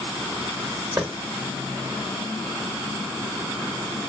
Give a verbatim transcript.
(no speech)